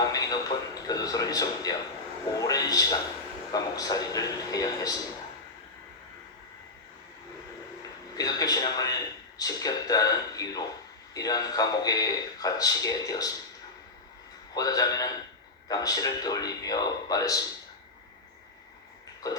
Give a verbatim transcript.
악명이 높은 교도소를 이송되어 오랜 시간 감옥살이를 해야 했습니다. 기독교 신앙을 지켰다는 이유로 이러한 감옥에 갇히게 되었습니다. 호다자매는 당시를 떠올리며 말했습니다. 그